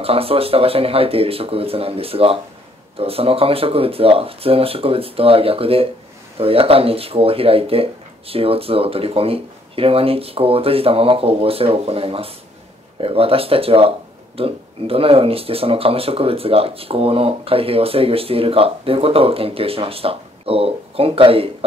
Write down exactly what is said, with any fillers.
乾燥した場所に生えている植物なんですが、そのカム植物は普通の植物とは逆で、夜間に気孔を開いて シーオーツー を取り込み、昼間に気孔を閉じたまま光合成を行います。私たちは ど, どのようにしてそのカム植物が気孔の開閉を制御しているかということを研究しました。今回